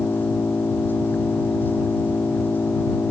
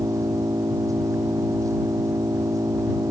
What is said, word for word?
(no speech)